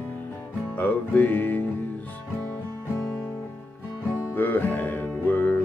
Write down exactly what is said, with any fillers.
of these. The hand